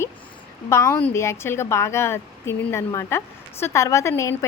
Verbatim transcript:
బాగుంది యాక్చువల్గా, బాగా తినిందనమాట. సో తర్వాత నేను